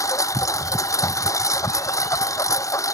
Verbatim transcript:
(no speech)